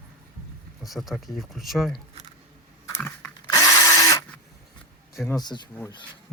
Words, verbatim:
Ось так її включаю. дванадцять вольт.